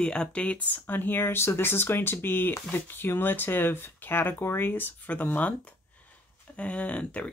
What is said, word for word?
the updates on here. So this is going to be the cumulative categories for the month. And there we